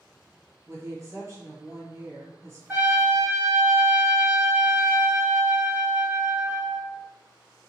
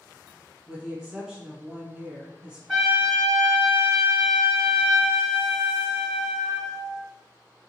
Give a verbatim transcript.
with the exception of one year. His